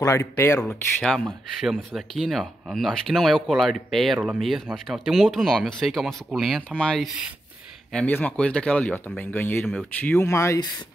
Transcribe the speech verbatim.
colar de pérola que chama, chama isso daqui, né, ó. Acho que não é o colar de pérola mesmo, acho que é, tem um outro nome. Eu sei que é uma suculenta, mas é a mesma coisa daquela ali, ó. Também ganhei do meu tio, mas